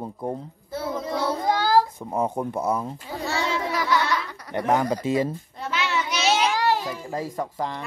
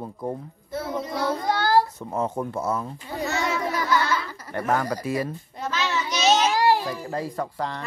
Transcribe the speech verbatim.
Bông cung Xùm o khôn bỏ ong Để ban bà tiên Sạch đây sọc xa